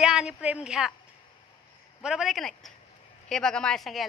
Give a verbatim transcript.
आणि प्रेम घ्या, बरोबर आहे की नाही? हे बघा माझ्या संग